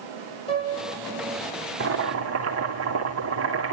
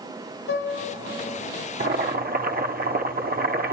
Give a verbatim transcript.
(no speech)